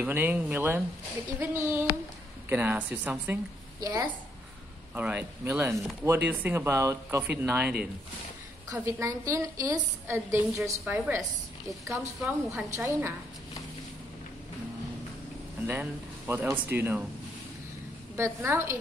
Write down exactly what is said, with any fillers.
Good evening, Milan. Good evening. Can I ask you something? Yes. All right, Milan, what do you think about COVID nineteen? COVID nineteen is a dangerous virus. It comes from Wuhan, China. Mm. And then, what else do you know? But now it